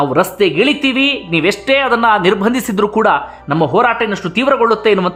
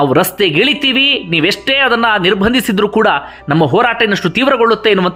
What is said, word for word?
ನಾವು ರಸ್ತೆಗಿಳಿತೀವಿ, ನೀವೆಷ್ಟೇ ಅದನ್ನು ನಿರ್ಬಂಧಿಸಿದ್ರೂ ಕೂಡ ನಮ್ಮ ಹೋರಾಟ ಇನ್ನಷ್ಟು ತೀವ್ರಗೊಳ್ಳುತ್ತೆ ಎನ್ನುವಂಥ